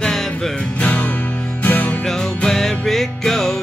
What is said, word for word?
ever known. Don't know where it goes.